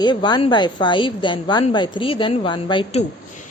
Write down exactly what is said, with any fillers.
one by five, then one by three, then one by two.